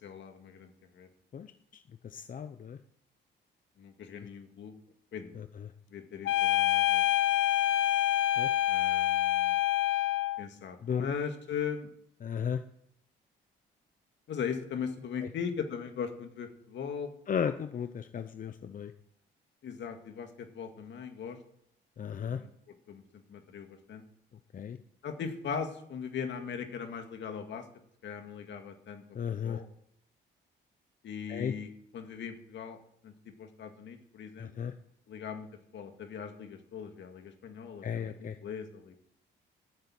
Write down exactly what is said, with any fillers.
desenrolar de uma grande carreira. Pois, nunca se sabe, não é? Nunca joguei em nenhum clube. Depende. Aham. Devia ter ido quando era mais novo. Pois. Ahm, quem sabe. Do Mas, eh, aham. mas é isso. Eu também sou do É. Benfica. Também gosto muito de ver futebol. Ah, então pronto, és cá dos meus também. Exato. E basquetebol também gosto. É um Aham. desporto que eu sempre me atraiu bastante. Ok. Já tive fases, quando vivia na América era mais ligado ao basquete, se calhar não ligava tanto ao Aham. futebol. Ok. E quando vivia em Portugal, antes de ir para os Estados Unidos, por exemplo, Aham. ligava muito a futebol. Até havia as ligas todas, havia a Liga Ok, Espanhola, havia a Liga ok. Inglesa, a Liga.